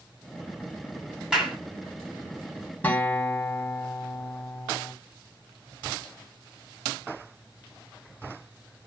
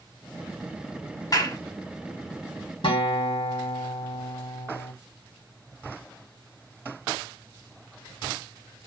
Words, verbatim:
(no speech)